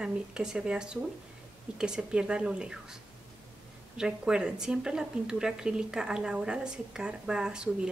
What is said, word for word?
que se vea azul y que se pierda a lo lejos. Recuerden, siempre la pintura acrílica a la hora de secar va a subir